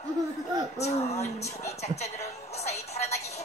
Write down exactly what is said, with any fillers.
천천히 작전으로 무사히 달아나기